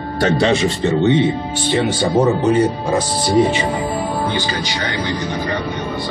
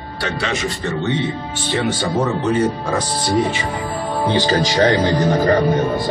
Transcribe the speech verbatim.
Тогда же впервые стены собора были расцвечены. Нескончаемые виноградные лозы